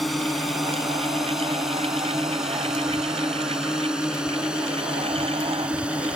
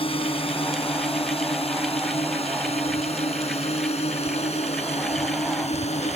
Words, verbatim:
(no speech)